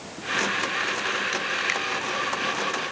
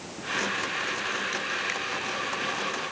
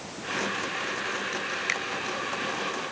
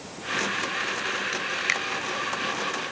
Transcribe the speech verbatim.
(no speech)